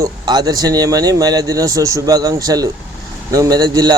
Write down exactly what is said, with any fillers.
ఆదర్శనీయమని మహిళా దినోత్సవ శుభాకాంక్షలు. మెదక్ జిల్లా